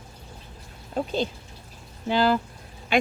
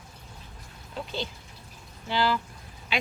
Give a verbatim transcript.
Okay, now I